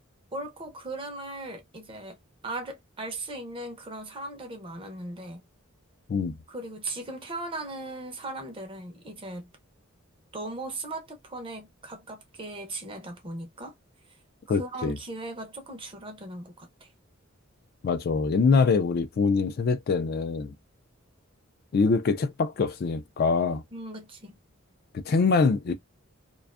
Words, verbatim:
옳고 그름을 이제 알, 알 수 있는 그런 사람들이 많았는데, 음, 그리고 지금 태어나는 사람들은 이제 너무 스마트폰에 가깝게 지내다 보니까 그런 그렇지. 기회가 조금 줄어드는 것 같아. 맞아. 옛날에 우리 부모님 세대 때는 읽을 게 책밖에 없으니까 음, 그치. 그 책만